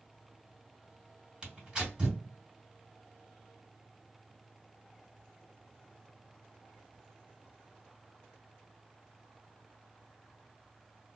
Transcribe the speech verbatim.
(no speech)